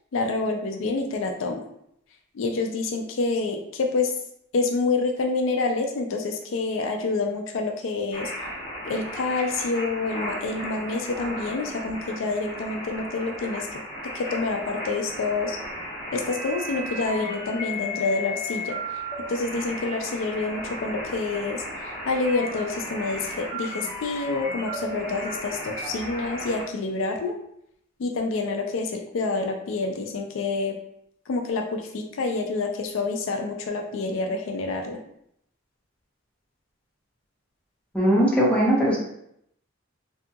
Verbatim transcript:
La revuelves bien y te la tomo. Y ellos dicen que, que pues es muy rica en minerales, entonces que ayuda mucho a lo que es el calcio, el, ma- el magnesio también, o sea, como que ya directamente no te lo tienes que, que tomar aparte de estos, estas cosas, sino que ya vienen también dentro de la arcilla. Entonces dicen que la arcilla ayuda mucho con lo que es aliviar todo el sistema disge- digestivo, como absorber todas estas toxinas y equilibrarlo. Y también a lo que es el cuidado de la piel, dicen que como que la purifica y ayuda a que suavizar mucho la piel y a regenerarla. Mm, qué bueno, pero